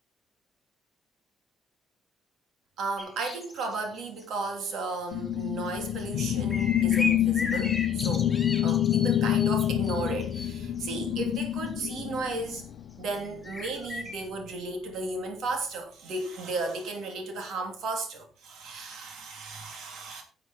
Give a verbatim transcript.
Um, I think probably because um, noise pollution isn't visible, so uh, people kind of ignore it. See, if they could see noise, then maybe they would relate to the human faster. They, they, they can relate to the harm faster.